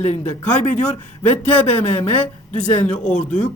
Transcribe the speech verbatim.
kaybediyor ve T B M M düzenli orduyu